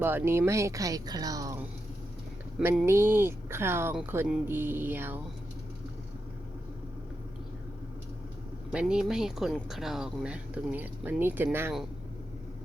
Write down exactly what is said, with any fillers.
บ่อนี้ไม่ให้ใครคลองมันนี่คลองคนเดียวมันนี่ไม่ให้คนคลองนะตรงนี้มันนี่จะนั่ง